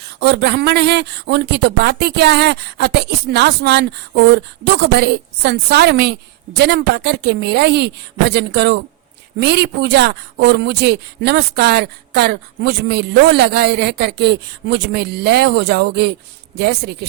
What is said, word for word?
और ब्राह्मण हैं उनकी तो बात ही क्या है। अतः इस नासवान और दुख भरे संसार में जन्म पाकर के मेरा ही भजन करो, मेरी पूजा और मुझे नमस्कार कर मुझ में लो लगाए रह करके मुझ में लय हो जाओगे। जय श्री कृष्ण।